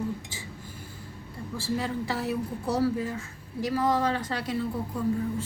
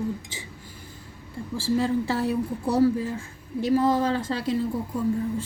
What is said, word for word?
Tapos meron tayong cucumber. Hindi mawawala sa akin ng cucumber.